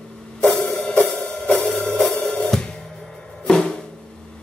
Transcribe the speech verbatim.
(no speech)